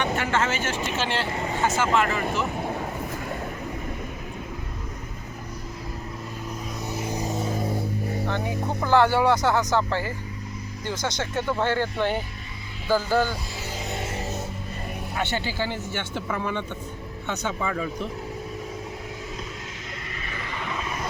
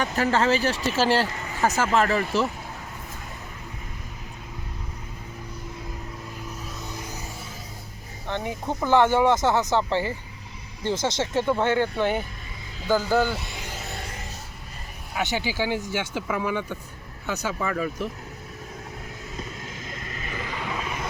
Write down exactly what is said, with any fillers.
थंड हवेच्याच ठिकाणी हा साप आढळतो. आणि खूप लाजळू असा हा साप आहे. दिवसा शक्यतो बाहेर येत नाही. दलदल अशा ठिकाणी जास्त प्रमाणात हा साप आढळतो.